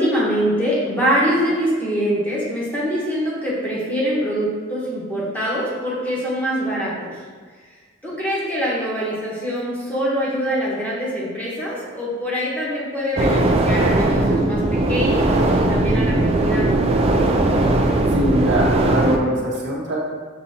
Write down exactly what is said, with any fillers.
Últimamente, varios de mis clientes me están diciendo que prefieren productos importados porque son más baratos. ¿Tú crees que la globalización solo ayuda a las grandes empresas o por ahí también puede beneficiar a negocios más pequeños y también a la comunidad? Sí, mira, la globalización tra-